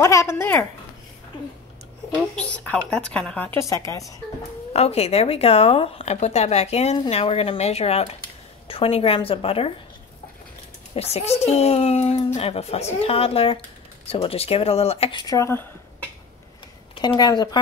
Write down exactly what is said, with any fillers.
What happened there? Oops. Oh, that's kind of hot. Just a sec, guys. Okay, there we go. I put that back in. Now we're going to measure out twenty grams of butter. There's sixteen. I have a fussy toddler, so we'll just give it a little extra. ten grams of parmesan.